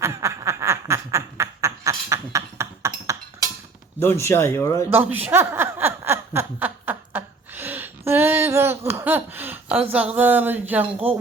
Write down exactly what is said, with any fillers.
Don't shy, alright? Don't shy. Ay, naku. Ang sakta na rin dyan ko.